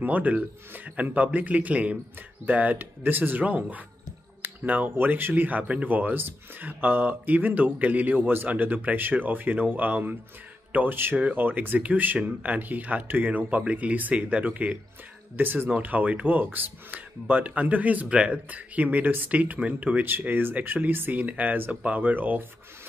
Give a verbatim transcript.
model and publicly claim that this is wrong. Now, what actually happened was, uh, even though Galileo was under the pressure of, you know, um, torture or execution, and he had to, you know, publicly say that, okay, this is not how it works. But under his breath, he made a statement which is actually seen as a power of